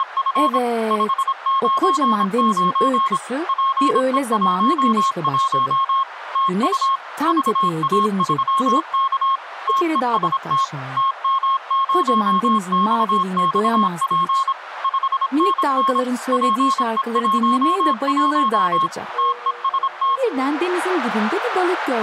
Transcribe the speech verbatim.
Evet, o kocaman denizin öyküsü bir öğle zamanlı güneşle başladı. Güneş tam tepeye gelince durup bir kere daha baktı aşağıya. Kocaman denizin maviliğine doyamazdı hiç. Minik dalgaların söylediği şarkıları dinlemeye de bayılırdı ayrıca. Birden denizin dibinde bir balık gördü.